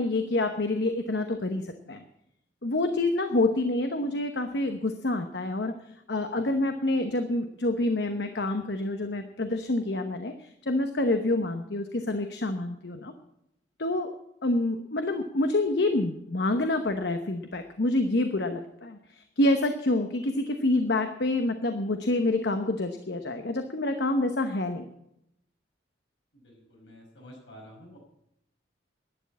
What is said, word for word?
ये कि आप मेरे लिए इतना तो कर ही सकते हैं। वो चीज़ ना होती नहीं है, तो मुझे काफ़ी गुस्सा आता है। और अ, अगर मैं अपने जब जो भी मैं मैं काम कर रही हूँ, जो मैं प्रदर्शन किया मैंने, जब मैं उसका रिव्यू माँगती हूँ, उसकी समीक्षा माँगती हूँ ना, तो अम, मतलब मुझे ये माँगना पड़ रहा है फीडबैक, मुझे ये बुरा लगता है कि ऐसा क्यों? कि किसी के फीडबैक पे मतलब मुझे मेरे काम को जज किया जाएगा, जबकि मेरा काम वैसा है नहीं। बिल्कुल, मैं समझ पा रहा हूँ।